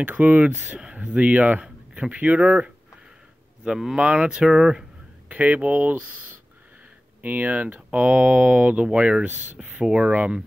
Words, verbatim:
Includes the uh, computer, the monitor, cables, and all the wires for um,